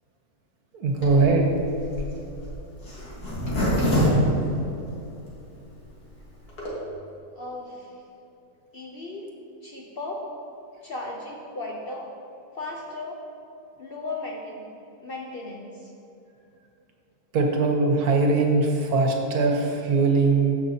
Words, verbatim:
Go ahead. Uh, E V cheaper, charging quieter, faster, lower mainten- maintenance. Petrol, high range, faster fueling.